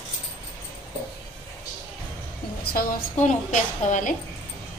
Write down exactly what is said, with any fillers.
సగం స్పూన్ ఉప్పు వేసుకోవాలి.